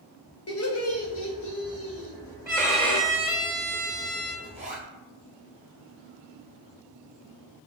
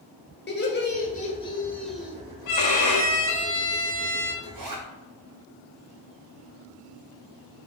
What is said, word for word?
(no speech)